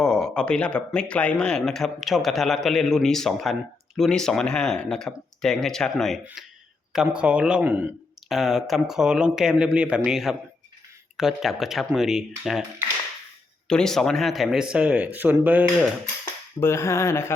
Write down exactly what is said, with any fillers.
ก็เอาไปรับแบบไม่ไกลมากนะครับชอบกระทะรัดก็เล่นรุ่นนี้ สองพัน รุ่นนี้ สองพันห้าร้อย นะครับแจ้งให้ชัดหน่อยกำคอล่องเอ่อกำคอล่องแก้มเรียบๆแบบนี้ครับก็จับกระชับมือดีนะฮะตัวนี้ สองพันห้าร้อย แถมเลเซอร์ส่วนเบอร์เบอร์ห้านะครับ